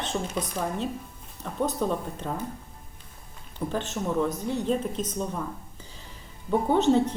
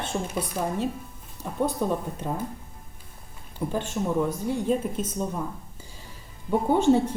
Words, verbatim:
В першому посланні апостола Петра у першому розділі є такі слова. Бо кожне